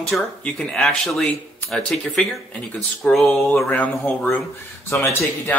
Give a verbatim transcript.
tour, you can actually uh, take your finger and you can scroll around the whole room. So I'm going to take you down